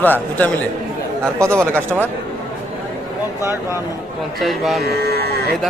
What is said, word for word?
দুটা মিলে। আর কত বলে কাস্টমার? পঞ্চাশ বাহান্ন। এই দাম